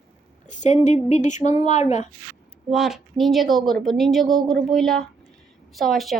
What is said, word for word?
Senin bir düşmanın var mı? Var. Ninjago grubu. Ninjago grubuyla savaşacağım.